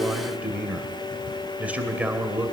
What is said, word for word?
Demeanor. Mister McGowan looked